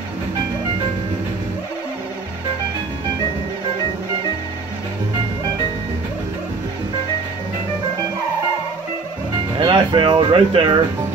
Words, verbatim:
And I failed right there.